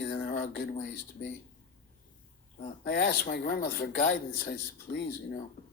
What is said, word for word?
there are good ways to be. Uh, I asked my grandmother for guidance. I said, please, you know,